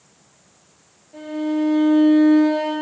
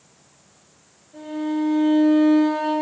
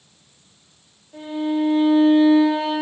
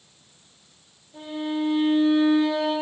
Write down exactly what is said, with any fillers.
(no speech)